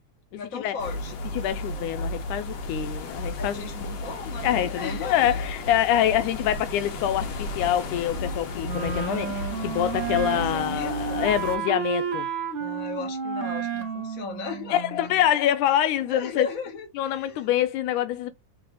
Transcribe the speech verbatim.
E não se, é tiver, se tiver chovendo, a gente faz o quê? A gente faz o quê? A gente, né? é, a, a, a gente vai para aquele sol artificial que o pessoal que, como é que é o nome? Que bota aquela. É, bronzeamento. Ah, eu acho que não, acho que não funciona. É, também eu ia falar isso, eu não sei se funciona muito bem esse negócio desses